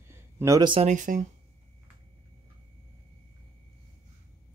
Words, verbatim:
Notice anything?